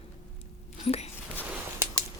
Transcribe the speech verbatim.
Okay.